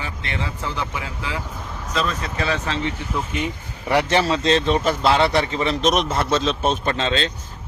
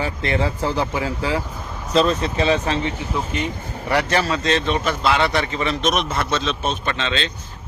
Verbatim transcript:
तेरा चौदा पर्यंत सर्व शेतकऱ्याला सांगू इच्छितो की राज्यामध्ये जवळपास बारा तारखेपर्यंत दररोज भाग बदलत पाऊस पडणार आहे।